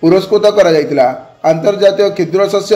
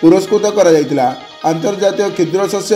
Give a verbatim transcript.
पुरस्कृत करा जायतिला। अंतर्जातीय क्षुद्र शस्य